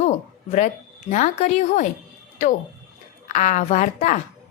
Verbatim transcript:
જો વ્રત ના કર્યું હોય તો આ વાર્તા